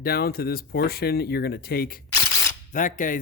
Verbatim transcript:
down to this portion, you're going to take that guy's